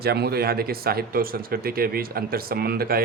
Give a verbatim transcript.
जम्मू। तो यहाँ देखिए साहित्य और संस्कृति के बीच अंतर संबंध का